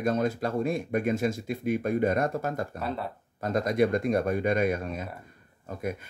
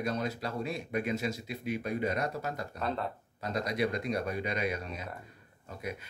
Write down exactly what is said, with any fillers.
Pegang oleh si pelaku ini bagian sensitif di payudara atau pantat, Kang? Pantat. Pantat aja berarti nggak payudara ya, Kang ya? Bukan. Oke.